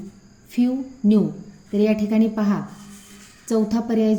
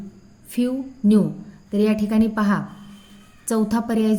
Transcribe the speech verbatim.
Few new. तर या ठिकाणी पहा चौथा पर्याय